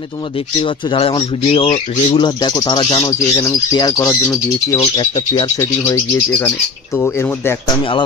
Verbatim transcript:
তোমরা দেখতেই পাচ্ছ, যারা আমার ভিডিও রেগুলার দেখো তারা জানো যে এখানে আমি পেয়ার করার জন্য দিয়েছি এবং একটা পেয়ার সেটিং হয়ে গিয়েছে এখানে। তো এর মধ্যে একটা আমি আলাদা